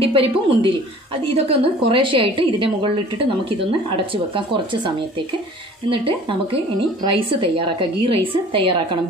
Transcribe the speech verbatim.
അണ്ടിപ്പരിപ്പും മുന്തിരിയും അത് ഇതൊക്കെ ഒന്ന് കുറേശ്ശെയായിട്ട് ഇതിന്റെ മുകളിൽ ഇട്ടിട്ട് നമുക്കിതൊന്ന് അടച്ചു വെക്കാം കുറച്ച് സമയത്തേക്ക്. എന്നിട്ട് നമുക്ക് ഇനി റൈസ് തയ്യാറാക്കാം. ഗീ റൈസ് തയ്യാറാക്കണം.